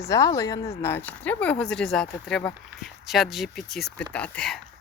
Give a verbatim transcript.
Зрізала, я не знаю, чи треба його зрізати, треба чат джі пі ті спитати.